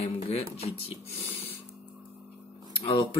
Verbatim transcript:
эй эм джи джи ти. В